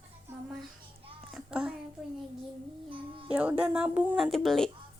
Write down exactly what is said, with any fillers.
Mama, apa? Papa punya ginian. Ya udah nabung nanti beli.